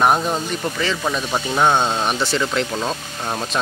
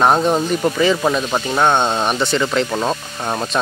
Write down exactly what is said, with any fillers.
நாங்கள் வந்து இப்போ ப்ரேயர் பண்ணது பார்த்திங்கன்னா அந்த சைடு ப்ரே பண்ணோம் மச்சான்